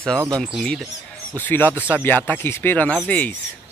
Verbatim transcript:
dando comida. Os filhotes do sabiá tá aqui esperando a vez.